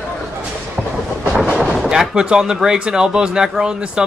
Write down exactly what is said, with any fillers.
Dak puts on the brakes and elbows Necro in the stomach.